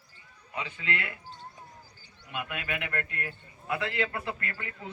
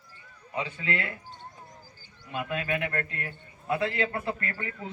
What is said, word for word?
और इसलिए माताएं बहनें बैठी है। माता जी अपन तो पीपली